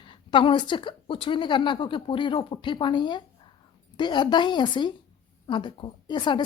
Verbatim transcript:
ਤਾਂ ਹੁਣ ਇਸ 'ਚ ਕੁਛ ਵੀ ਨਹੀਂ ਕਰਨਾ, ਕਿਉਂਕਿ ਪੂਰੀ ਰੋ ਪੁੱਠੀ ਪਾਣੀ ਹੈ। ਤੇ ਇੱਦਾਂ ਹੀ ਅਸੀਂ ਆ ਦੇਖੋ, ਇਹ ਸਾਡੇ